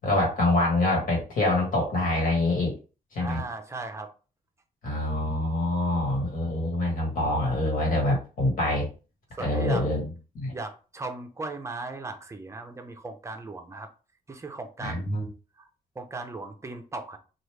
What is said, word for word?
แล้วแบบกลางวันก็ไปเที่ยวน้ำตกได้อะไรอย่างนี้อีกใช่ไหอ่ามใช่ครับอ๋อเออแม่กำปองอะเออไว้แต่แบบผมไปเออส่วนถ้าอยากอยากชมกล้วยไม้หลากสีนะมันจะมีโครงการหลวงนะครับที่ชื่อโครงอ่การาโครงการหลวงตีนตกอ่ะ